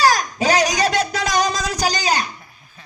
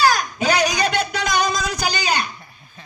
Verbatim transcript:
ಈಗ ಬೇಕು ನೋಡ ಅವ ಮಗನ ಚಲಿಗ